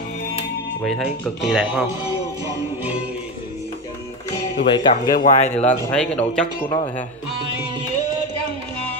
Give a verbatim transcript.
Quý vị thấy cực kỳ đẹp không? Quý vị cầm cái quai thì lên thấy cái độ chất của nó rồi ha.